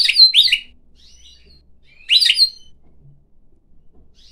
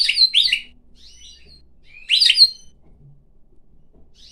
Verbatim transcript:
(no speech)